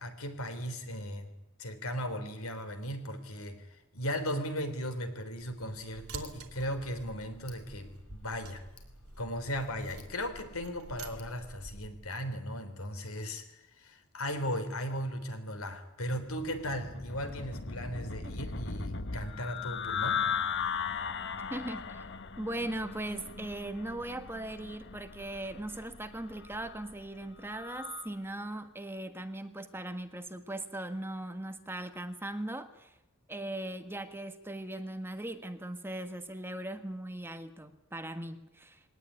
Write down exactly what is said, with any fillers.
a qué país eh, cercano a Bolivia va a venir, porque ya el dos mil veintidós me perdí su concierto y creo que es momento de que vaya, como sea vaya. Y creo que tengo para ahorrar hasta el siguiente año, ¿no? Entonces, ahí voy, ahí voy luchándola. Pero tú, ¿qué tal? Igual tienes planes de ir y cantar a todo pulmón. Bueno, pues eh, no voy a poder ir porque no solo está complicado conseguir entradas, sino eh, también pues para mi presupuesto no, no está alcanzando, eh, ya que estoy viviendo en Madrid, entonces es, el euro es muy alto para mí.